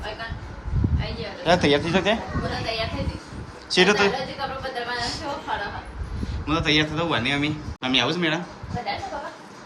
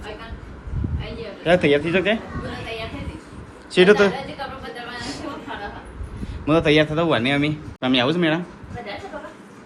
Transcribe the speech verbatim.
તૈયાર થઈ શકે સીધો તો હું તો તૈયાર થતા વાર નહીં અમે તમે આવું જ મેળા